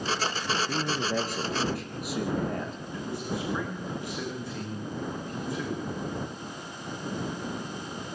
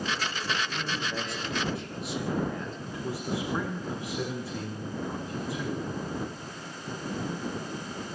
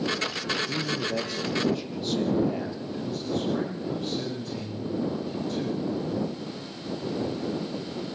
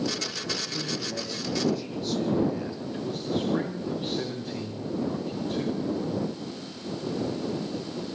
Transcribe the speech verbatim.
The field of exhalation soon passed. It was the spring of seventeen twenty-two.